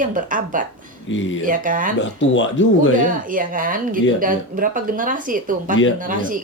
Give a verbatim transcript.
yang berabad. Iya, ya kan? Udah tua juga udah, ya. Iya kan? Gitu. Udah iya, iya. Berapa generasi itu? Empat iya, generasi. Iya.